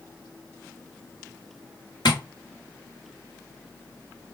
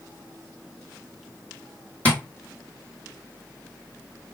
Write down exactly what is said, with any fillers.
(no speech)